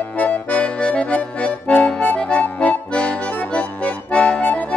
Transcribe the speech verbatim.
(no speech)